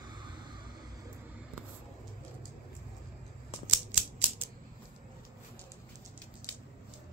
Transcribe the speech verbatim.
(no speech)